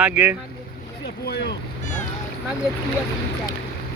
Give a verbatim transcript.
Mag. Mag.